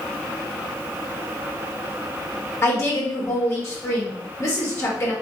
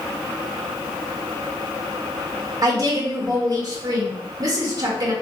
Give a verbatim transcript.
I dig a new hole each spring. Missus Chuck and